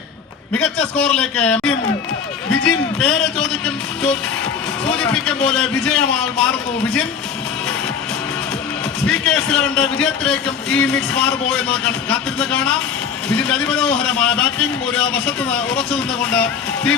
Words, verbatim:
മികച്ച സ്കോറിലേക്ക് വിജിൻ പേര് ചോദിക്കും സൂചിപ്പിക്കും പോലെ വിജയമായി മാറുന്നു. വിജിൻ സ്പീക്കേഴ്സ് ഇലവന്റെ വിജയത്തിലേക്കും ഈ ഇന്നിംഗ്സ് മാറുമോ എന്ന് കാത്തിരുന്ന് കാണാം. വിജിന്റെ അതിമനോഹരമായ ബാറ്റിംഗ് ഒരു വശത്ത് ഉറച്ചു നിന്നുകൊണ്ട്